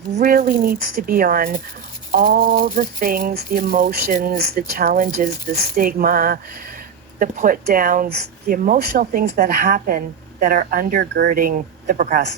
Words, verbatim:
really needs to be on all the things, the emotions, the challenges, the stigma, the put downs, the emotional things that happen that are undergirding the procrastination.